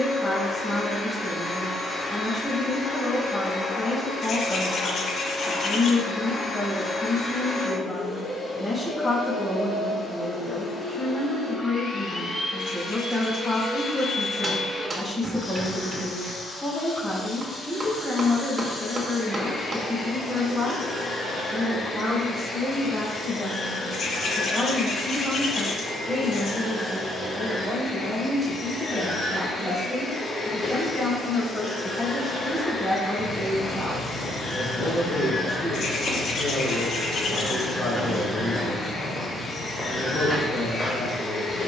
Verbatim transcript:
Hi, smart advertising. And actually, hello, um, today's podcast uh, aim is bring together the passion with um, Meshi category with uh, human integrity. Actually, just can the path into the future as she psychology. Hello, Kathy. Thank you very much. Very, very much. If you didn't hear that, then I'll be explaining that today. Okay, early two thousand twenty-three Meshi was just very young, young to do today. Yeah, that's true. She jumped down from her perch to help us finish the draft of the day. Wow. Absolutely. She still looks like a whole five year old in reality. Her voice is uh, raspy.